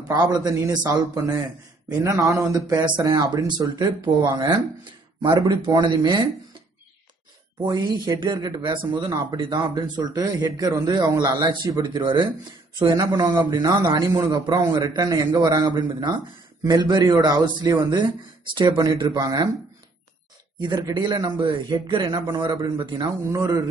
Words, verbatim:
ப்ராப்ளத்தை நீனே சால்வ் பண்ணு, வேணா நானும் வந்து பேசுறேன் அப்படின்னு சொல்லிட்டு போவாங்க. மறுபடியும் போனதுமே போய் ஹெட்கர் கிட்ட பேசும்போது நான் அப்படிதான் அப்படின்னு சொல்லிட்டு ஹெட்கர் வந்து அவங்களை அலட்சியப்படுத்திடுவாரு. ஸோ என்ன பண்ணுவாங்க அப்படின்னா அந்த ஹனிமூனுக்கு அப்புறம் அவங்க ரிட்டர்ன் எங்க வராங்க அப்படின்னு பார்த்தீங்கன்னா மெல்பெரியோட ஹவுஸ்லயே வந்து ஸ்டே பண்ணிட்டு இருப்பாங்க. இதற்கிடையில நம்ம ஹெட்கர் என்ன பண்ணுவார் அப்படின்னு பார்த்தீங்கன்னா இன்னொரு